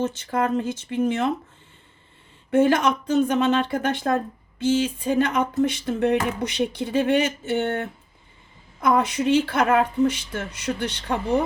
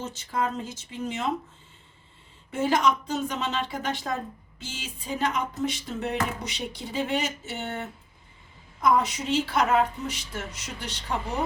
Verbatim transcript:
Bu çıkar mı hiç bilmiyorum. Böyle attığım zaman arkadaşlar bir sene atmıştım böyle bu şekilde ve e, aşureyi karartmıştı şu dış kabuğu.